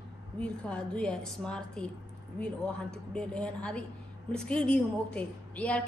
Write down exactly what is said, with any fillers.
wiilka haduu yahay smarty wiil oo hanti ku dheelayeen adi miskiin dhiibo moogtay ciyaar